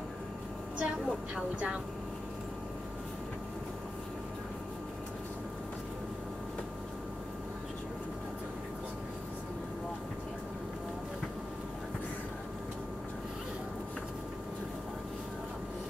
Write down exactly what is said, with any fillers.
樟木頭站。